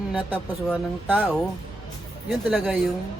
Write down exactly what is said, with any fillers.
natapos ng tao, yun talaga yung